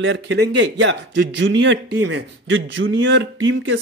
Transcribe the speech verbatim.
player खेलेंगे या जो जूनियर टीम है, जो जूनियर टीम के